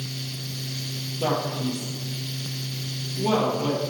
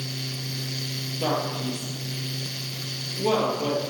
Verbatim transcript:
Socrates. Well, but